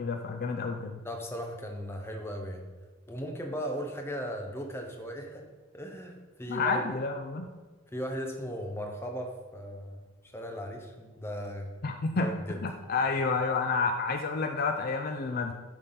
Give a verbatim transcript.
كده فجامد قوي بجد. لا بصراحة كان حلو قوي يعني. وممكن بقى اقول حاجة لوكال شوية. في واحد عادي لا والله. في واحد اسمه مرحبا في شارع العريش، ده جامد جدا. ايوه ايوه، انا عايز اقول لك دوت ايام المدرسه